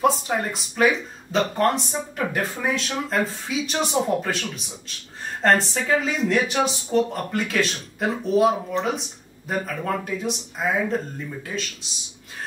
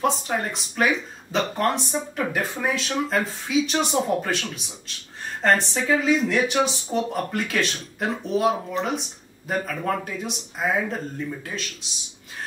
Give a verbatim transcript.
First, I'll explain the concept, definition and features of operation research. And secondly, nature, scope, application. Then O R models, then advantages and limitations.